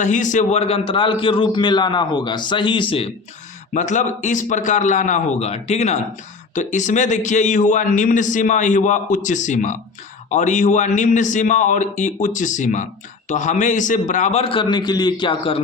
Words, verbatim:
सही से वर्ग अंतराल के रूप में लाना होगा, सही से मतलब इस प्रकार लाना होगा, ठीक ना। तो इसमें देखिए ये हुआ निम्न सीमा, ये हुआ उच्च सीमा, और ये हुआ निम्न सीमा और ये उच्च सीमा। तो हमें इसे बराबर करने के लिए क्या करना